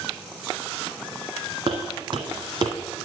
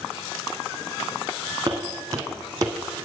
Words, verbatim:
(no speech)